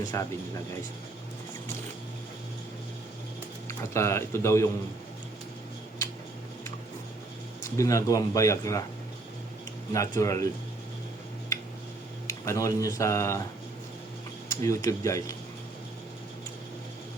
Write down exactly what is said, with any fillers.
sabi nila guys. At uh, ito daw yung ginagawang Viagra natural. Panoorin nyo sa YouTube guys.